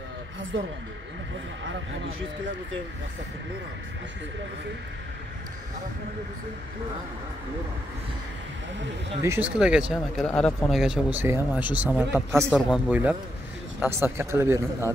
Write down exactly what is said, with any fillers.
Qazdorg'on bu. Endi hozir Arabxona besh yuz kilo bo'lsa ham maqsad qilaveramiz. besh yuz kilo bo'lsa Arabxonaga bo'lsa qilaveramiz. besh yuz kilogacha, akalar, Arabxonagacha bo'lsa ham mana shu Samarqand Qazdorg'on bo'ylab dastavka qilib beriladi.